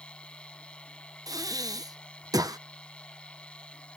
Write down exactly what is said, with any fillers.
(no speech)